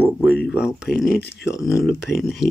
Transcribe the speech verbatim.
really well painted. You've got another paint here.